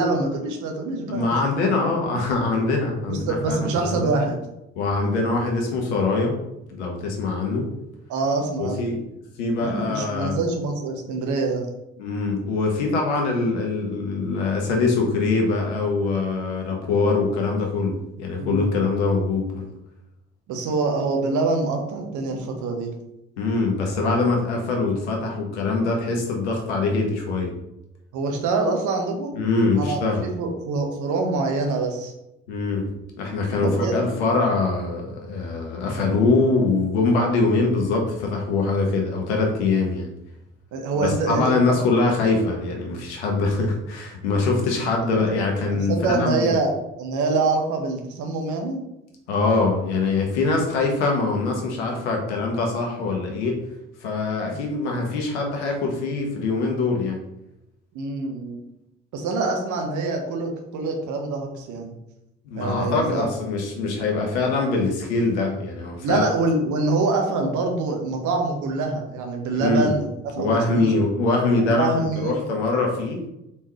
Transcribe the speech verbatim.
لا ما تقوليش ما تقوليش ما بقى. عندنا اه عندنا بس عندنا بس مش فعلا. احسن واحد. وعندنا واحد اسمه سرايا، لو تسمع عنه. اه اسمع. وفي في مش ما بقى. نزلش مصر اسكندريه ده. مم. وفي طبعا ال- ال- الأسالي سوكري بقى ورابوار والكلام ده كله، يعني كل الكلام ده موجود. بس هو هو باللبن مقطع الدنيا الفتره دي. امم بس بعد ما اتقفل واتفتح والكلام ده تحس الضغط عليه هدي شوية. هو اشتغل اصلا عندكم؟ امم انا اشتغل. في فروع فروع معينه بس. امم احنا كانوا طب فجأة ايه؟ الفرع آه، قفلوه، وجم بعد يومين بالظبط فتحوه، حاجة كده أو تلات أيام يعني. هو بس انت طبعا انت الناس كلها خايفة، يعني مفيش حد ما شفتش حد بقى، يعني كان تصدق ان فعلا. هي ان هي لها علاقه بالتسمم يعني؟ اه يعني في ناس خايفة، ما هو الناس مش عارفة الكلام ده صح ولا ايه، فأكيد ما فيش حد هياكل فيه في اليومين دول يعني. امم بس انا اسمع ان هي كل كل الكلام ده هكس يعني. ما يعني هي أعتقد فعلا. أصل مش مش هيبقى فعلا بالسكيل ده، يعني هو لا لا فعلا. وال... وان هو قفل برضه مطاعمه كلها يعني مم. باللبن قفل وهمي مفيش. وهمي ده أنا كنت وهمي. روحت مرة فيه.